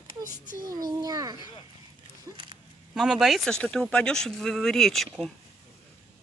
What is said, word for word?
Пусти меня. Мама боится, что ты упадешь в речку.